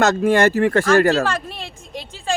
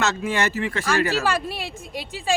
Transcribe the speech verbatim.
मागणी आहे तुम्ही कशासाठी आमची मागणी याची याचीच आहे